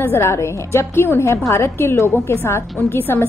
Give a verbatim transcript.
नजर आ रहे हैं, जबकि उन्हें भारत के लोगों के साथ उनकी समस्या